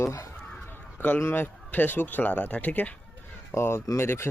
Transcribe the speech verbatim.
तो कल मैं फेसबुक चला रहा था, ठीक है, और मेरे